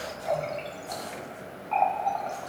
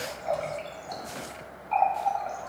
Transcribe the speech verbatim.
(no speech)